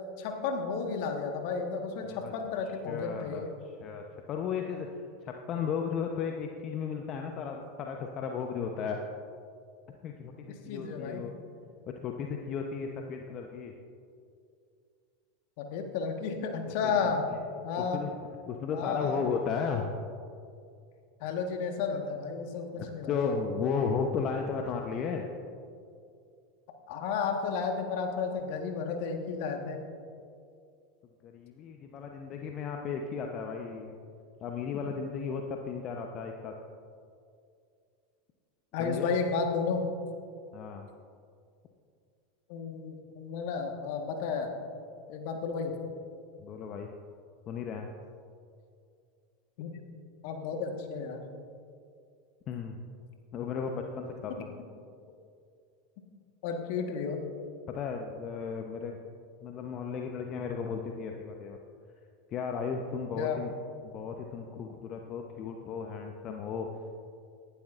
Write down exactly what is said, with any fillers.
छप्पन भोग हिला दिया था भाई, मतलब उसमें छप्पन तरह के भोजन अच्छा थे। अच्छा अच्छा, पर वो एक छप्पन भोग जो है तो एक एक चीज में मिलता है ना, सारा सारा का सारा भोग जो होता है। एक छोटी सी इस चीज चीज में होती है भाई, वो वो छोटी सी चीज होती है सफेद कलर की। सफेद कलर की अच्छा। सफेद कलर की, उसमें हाँ तो उसमें तो हाँ सारा भोग हाँ, होता है। हेलोजिनेशन होता है भाई, उससे कुछ नहीं तो होता। वो भोग तो लाया था मैं तुम्हारे लिए। हाँ आप तो लाए थे, पर आप थोड़ा सा गरीब हो रहे तो एक ही लाए थे। तो गरीबी वाला जिंदगी में यहाँ पे एक ही आता है भाई, अमीरी वाला जिंदगी हो तब तीन चार आता है एक साथ। आयुष समझे? भाई एक बात बोलो। हाँ। हम्म, मैं ना आ, पता है, एक बात बोलो भाई। बोलो भाई, सुन ही रहे हैं। आप बहुत अच्छे हैं यार। हम्म, वो मेरे को बचपन से पता था। और क्यूट भी हो। पता है अ, मेरे मतलब मोहल्ले की लड़कियां मेरे को बोलती थी ऐसी बातें बस, कि यार आयुष तुम क्या? बहुत ही बहुत ही तुम खूबसूरत हो, क्यूट हो, हैंडसम हो।